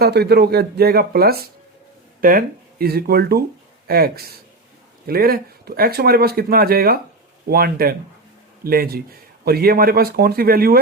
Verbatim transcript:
था तो इधर हो जाएगा plus ten is equal to x. Clear है? तो एक्स हमारे पास कितना आ जाएगा वन टेन। लें जी, और ये हमारे पास कौन सी वैल्यू है?